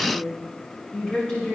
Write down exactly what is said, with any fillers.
You drifted your